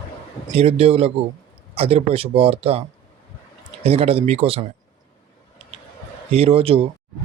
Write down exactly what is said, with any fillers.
నిరుద్యోగులకు అదిరిపోయే శుభవార్త, ఎందుకంటే అది మీకోసమే. ఈరోజు